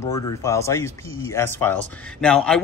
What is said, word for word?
embroidery files. I use P E S files. Now, I